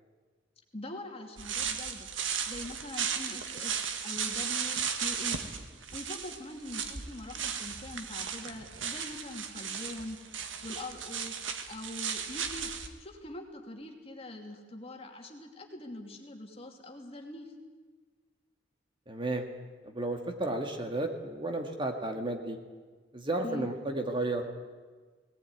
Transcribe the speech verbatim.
دور على شهادات جودة زي مثلا إن إس إس أو ال دبليو كيو إيه، ويفضل كمان إن يكون في مراحل تنسيق متعددة زي مثلا الكالفون والآر أو أو يوتيوب. شوف كمان تقارير كده للاختبار عشان تتأكد إنه بيشيل الرصاص أو الزرنيخ. تمام. طب ولو الفلتر عليه الشهادات وأنا مشيت على التعليمات دي، إزاي أعرف إنه مم. محتاج يتغير؟